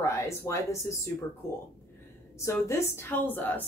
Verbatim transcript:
why this is super cool. So this tells us